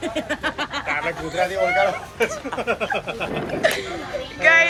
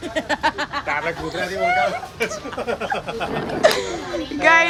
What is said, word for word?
Gujarati